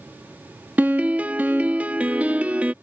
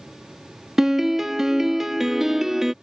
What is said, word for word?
(no speech)